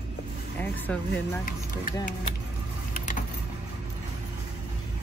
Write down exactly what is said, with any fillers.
Axe over here knocking straight down.